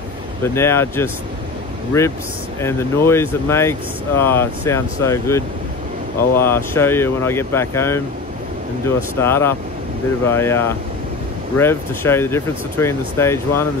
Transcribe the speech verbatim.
but now it just rips, and the noise it makes, oh, it sounds so good. I'll uh, show you when I get back home and do a startup, a bit of a uh, rev to show you the difference between the stage one and the